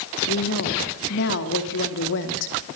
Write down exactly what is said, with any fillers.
We know now what you underwent.